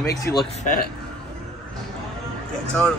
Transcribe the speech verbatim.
It makes you look fat. Yeah, totally.